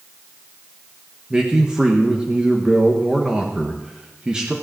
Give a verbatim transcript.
Making free with neither bill nor knocker, he struck